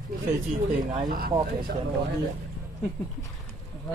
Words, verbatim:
飞机飞来，报给钱多厉害。